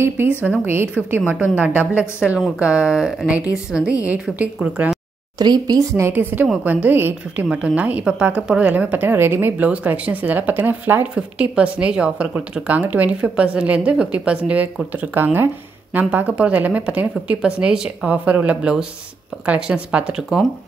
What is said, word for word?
Piece வந்து உங்களுக்கு eight fifty மட்டும்தான். டபுள் எக்ஸ்எல் உங்களுக்கு நைட்டிஸ் வந்து எயிட் ஃபிஃப்டிக்கு கொடுக்குறாங்க. த்ரீ பீஸ் நைட்டி செட்டு உங்களுக்கு வந்து எயிட் ஃபிஃப்டி மட்டும்தான். இப்போ பார்க்க போகிறது எல்லாமே பார்த்தீங்கன்னா ரெடிமேட் ப்ளவுஸ் கலெக்ஷன்ஸ். இதெல்லாம் பார்த்தீங்கன்னா ஃப்ளாட் ஃபிஃப்டி பர்சன்டேஜ் ஆஃபர் கொடுத்துருக்காங்க. டுவெண்ட்டி ஃபைவ் பர்சன்ட்லேருந்து ஃபிஃப்டி பர்சன்டேஜ் கொடுத்துருக்காங்க. நம்ம பார்க்க போகிறது எல்லாமே பார்த்தீங்கன்னா ஃபிஃப்டி பர்சன்டேஜ் ஆஃபர் உள்ள ப்ளவுஸ் கலெக்ஷன்ஸ் பார்த்துட்ருக்கோம்.